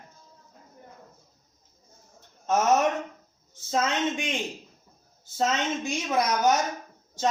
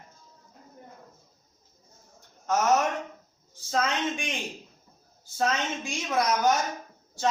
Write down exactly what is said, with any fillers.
और sine B sine B बराबर